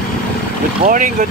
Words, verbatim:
Good morning, good